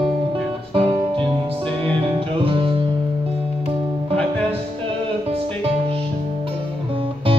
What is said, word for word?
Never stopped in San Antonio. I passed up the station.